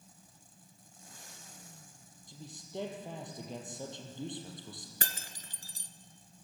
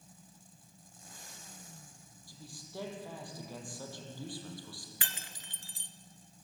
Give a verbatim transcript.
To be steadfast against such inducements was